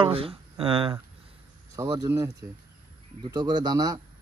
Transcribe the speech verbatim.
হ্যাঁ সবার জন্য হচ্ছে দুটো করে দানা